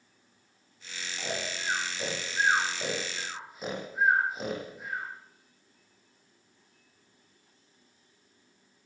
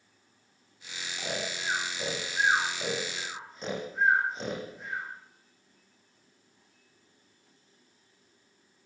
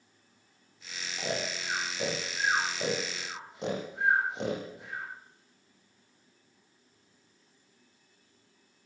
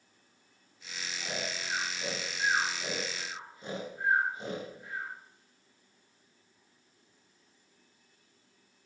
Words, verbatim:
(no speech)